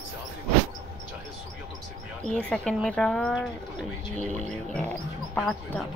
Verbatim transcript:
ये second mirror, ये path